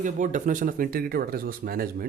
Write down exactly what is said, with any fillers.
About definition of integrated water resource management.